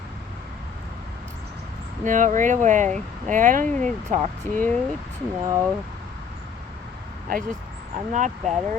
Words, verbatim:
No, right away. Like, I don't even need to talk to you to know. I just, I'm not better.